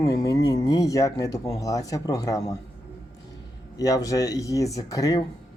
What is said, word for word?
Мені ніяк не допомогла ця програма. Я вже її закрив.